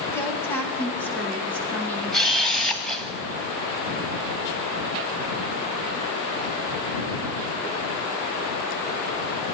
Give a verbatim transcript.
So techniques for it is coming.